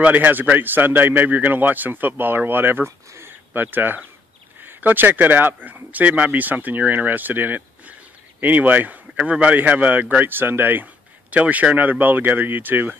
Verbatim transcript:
Everybody has a great Sunday. Maybe you're going to watch some football or whatever. But uh, go check that out. See, it might be something you're interested in it. Anyway, everybody have a great Sunday. Till we share another bowl together, you two.